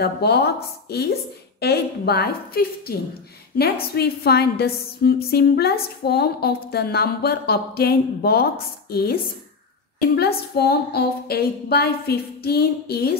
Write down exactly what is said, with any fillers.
The box is eight by fifteen. Next we find the simplest form of the number obtained. Box is simplest form of eight by fifteen is